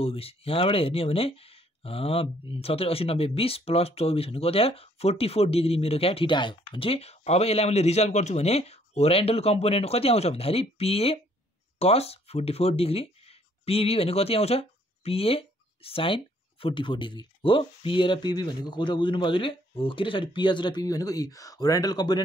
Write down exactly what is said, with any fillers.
चौबीस यहाँबाट हेर्ने हो भने सत्तरी अस्सी नब्बे बीस प्लस चौबीस भनेको त्यहाँ फोर्टी फोर डिग्री मेरो क्या ठिटा आयो भने अब यसलाई मैले रिजल्भ गर्छु भने होराइजन्टल कम्पोनेन्ट कति आउँछ भन्दाखेरि पिए कस फोर्टी फोर डिग्री पिबी भनेको कति आउँछ पिए साइन फोर्टी फोर डिग्री हो पिए र पिबी भनेको कौन बुझ्नु भयो हजुरले हो के रे सरी पिएच र पिबी भनेको होराइजन्टल कम्पोनेन्ट